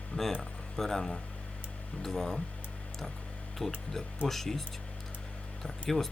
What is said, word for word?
Ми беремо два. Так, тут буде по шість. Так, і ось